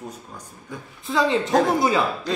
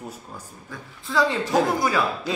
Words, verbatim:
좋으실 것 같습니다. 네. 수장님 전문 분야 예.